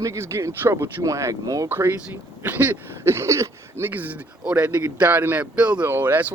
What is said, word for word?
Niggas get in trouble, you wanna act more crazy? Niggas is, oh, that nigga died in that building, oh, that's